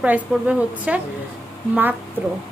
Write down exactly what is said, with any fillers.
price পড়বে হচ্ছে মাত্র